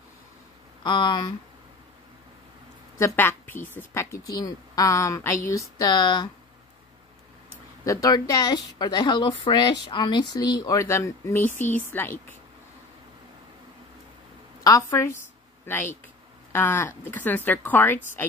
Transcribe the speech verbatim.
um, the back piece, this packaging. Um, I used the, the DoorDash or the HelloFresh, honestly, or the Macy's, like, offers, like, uh, because since they're cards, I